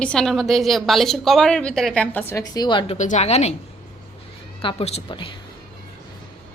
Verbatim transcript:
বিছানার মধ্যে যে বালিশের কভারের ভিতরে প্যাম্পাস রাখছি, ওয়ার্ড্রোপে জায়গা নেই কাপড় চোপড়ে।